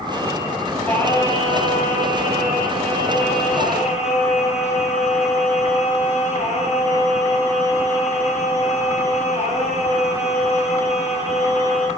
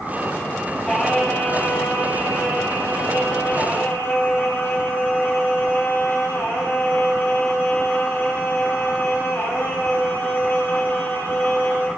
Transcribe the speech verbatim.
(no speech)